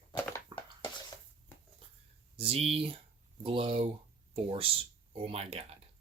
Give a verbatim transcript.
Z Glow Force. Oh my God.